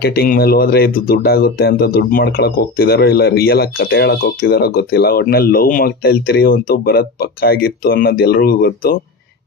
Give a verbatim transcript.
Marketing ಮೇಲೆ ಹೋದ್ರೆ ಇದು ದುಡ್ಡಾಗುತ್ತೆ ಅಂತ ದುಡ್ಡು ಮಾಡ್ಕೊಳಕ್ ಹೋಗ್ತಿದಾರೋ ಇಲ್ಲ ರಿಯಲ್ ಆಗಿ ಕತೆ ಹೇಳಕ್ ಹೋಗ್ತಿದಾರೋ ಗೊತ್ತಿಲ್ಲ. ಒಟ್ನಲ್ಲಿ ಲವ್ ಮಾಕ್ಟೈಲ್ ತ್ರೀ ಅಂತೂ ಬರತ್ ಪಕ್ಕ ಆಗಿತ್ತು ಅನ್ನೋದು ಎಲ್ರಿಗೂ ಗೊತ್ತು.